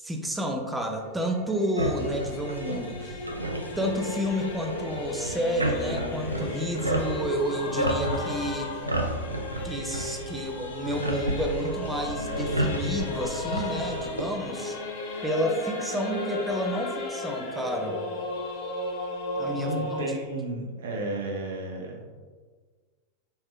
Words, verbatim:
ficção, cara. Tanto, né, de ver o mundo. Tanto filme quanto série, né, quanto livro, eu, eu diria que, que, que o meu mundo é muito mais definido, assim, né, digamos, pela ficção do que pela não ficção, cara. A minha Não vontade. tem. é,